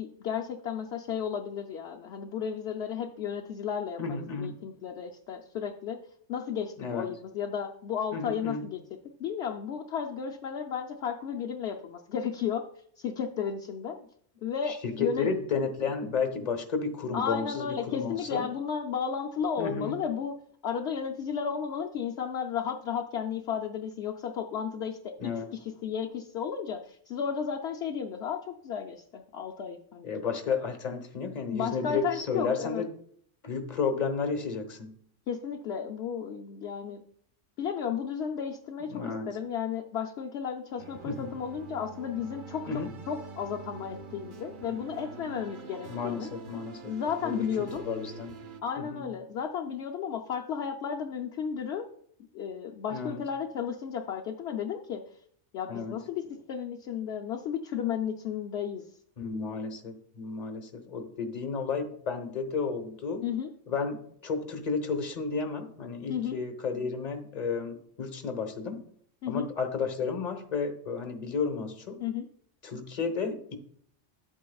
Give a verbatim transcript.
gerçekten mesela şey olabilir yani. Hani bu revizeleri hep yöneticilerle yaparız. Meetingleri işte sürekli. Nasıl geçti bu Evet. ayımız ya da bu altı ayı nasıl geçirdik? Bilmiyorum. Bu tarz görüşmeler bence farklı bir birimle yapılması gerekiyor şirketlerin içinde. Ve yönet Şirketleri denetleyen belki başka bir kurum, Aynen bağımsız bir öyle. kurum Kesinlikle yani olsa. bunlar bağlantılı olmalı ve bu arada yöneticiler olmamalı ki insanlar rahat rahat kendini ifade edebilsin. Yoksa toplantıda işte X Evet. kişisi, Y kişisi olunca siz orada zaten şey diyorsunuz. Aa çok güzel geçti altı ay. Hani E, başka alternatifin yok. Yani yüzüne başka direkt alternatif yok. söylersen Evet. de büyük problemler yaşayacaksın. Kesinlikle bu yani bilemiyorum bu düzeni değiştirmeyi çok Evet. isterim. Yani başka ülkelerde çalışma fırsatım olunca aslında bizim çok Hı çok hı. çok az atama ettiğimizi ve bunu etmememiz gerektiğini Maalesef maalesef. zaten Böyle bir biliyordum. kültür var bizden. Hı Aynen hı. öyle. Zaten biliyordum ama farklı hayatlarda mümkündürü e, başka Evet. ülkelerde çalışınca fark ettim ve dedim ki ya biz Evet. nasıl bir sistemin içinde, nasıl bir çürümenin içindeyiz? Maalesef, maalesef. O dediğin olay bende de Hı oldu. hı. Ben çok Türkiye'de çalıştım diyemem. Hani Hı ilk hı. e, kariyerime e, yurt dışında başladım. Hı Ama hı. arkadaşlarım var ve e, hani biliyorum az çok. Hı hı. Türkiye'de